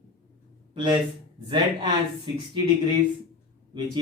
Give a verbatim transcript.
plus z as sixty degrees, which is